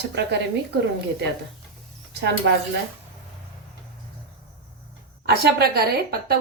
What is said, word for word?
अशा प्रकारे मी करून घेते. आता छान भाजलाय. अशा प्रकारे पत्ता